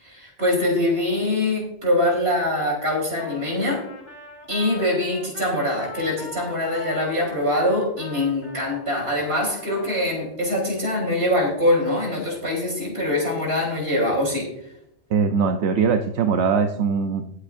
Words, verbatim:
Pues decidí probar la causa limeña y bebí chicha morada, que la chicha morada ya la había probado y me encanta. Además, creo que esa chicha no lleva alcohol, ¿no? En otros países sí, pero esa morada no lleva, ¿o sí? Eh, no, en teoría la chicha morada es un,